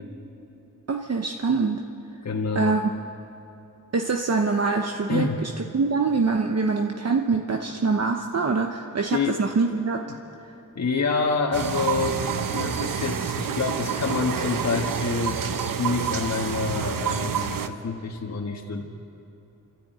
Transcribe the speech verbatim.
Okay, spannend. Genau. Ähm, ist das so ein normaler Studie Studiengang, wie man wie man ihn kennt mit Bachelor, Master, oder? Weil ich habe das noch nie gehört. Ja, also das ist jetzt ich glaube, das kann man zum Beispiel nicht an einer, ähm, öffentlichen Uni studi